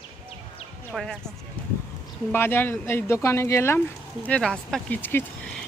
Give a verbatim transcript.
বাজার এই দোকানে গেলাম, যে রাস্তা কিচকিচ,